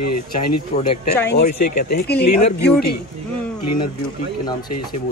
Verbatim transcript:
ये Chinese product है और इसे कहते हैं क्लीनर ब्यूटी। क्लीनर ब्यूटी के नाम से इसे